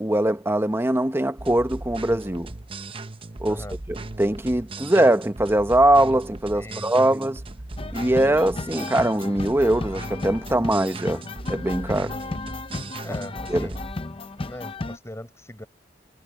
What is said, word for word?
o Ale, a Alemanha não tem acordo com o Brasil. Ou uhum. seja, tem que ir do zero, tem que fazer as aulas, tem que fazer as provas. E é assim, cara, uns mil euros, acho que até tá mais já. É bem caro. É, é. Né, considerando que se ganha